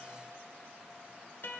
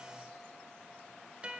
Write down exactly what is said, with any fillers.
(no speech)